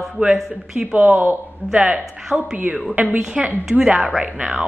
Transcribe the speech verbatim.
with people that help you, and we can't do that right now.